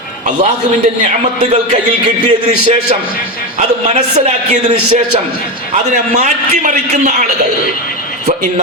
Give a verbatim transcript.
അള്ളാഹുവിന്റെ നിഅമത്തുകൾ കയ്യിൽ കിട്ടിയതിനു ശേഷം, അത് മനസ്സിലാക്കിയതിനു ശേഷം അതിനെ മാറ്റിമറിക്കുന്ന ആളുകൾ